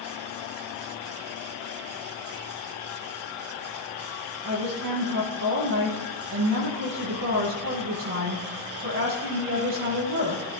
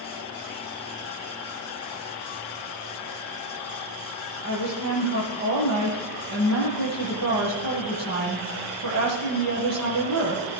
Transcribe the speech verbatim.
I was handcuffed all night and medical to the guards part of the time for asking me others how they were.